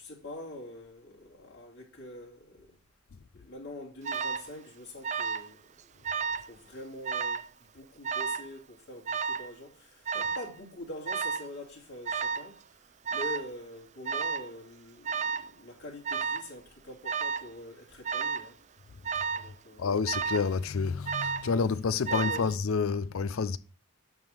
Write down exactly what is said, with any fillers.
je sais pas, euh, avec euh, maintenant en deux mille vingt-cinq, je sens qu'il faut vraiment beaucoup bosser pour faire beaucoup d'argent. Pas beaucoup d'argent, ça c'est relatif à chacun, mais euh, pour moi, euh, la qualité de vie c'est un truc important pour euh, être épanoui. Hein. Donc, Ah oui, c'est clair, là, tu, tu as l'air de passer par une phase, euh, par une phase